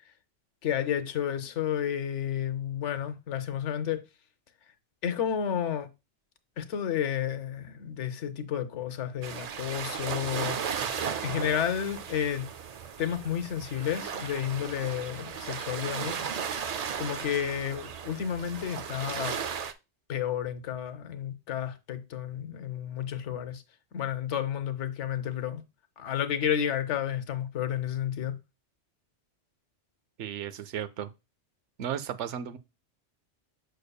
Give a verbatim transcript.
que haya hecho eso y bueno, lastimosamente es como esto de, de ese tipo de cosas, del acoso, en general eh, temas muy sensibles de índole sexual, digamos, como que últimamente está peor en cada, en cada aspecto, en, en muchos lugares. Bueno, en todo el mundo prácticamente, pero a lo que quiero llegar cada vez estamos peor en ese sentido. Y eso es cierto. No, está pasando